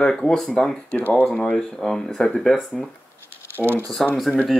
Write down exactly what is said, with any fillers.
Großen Dank geht raus an euch, ähm, ihr seid die Besten und zusammen sind wir die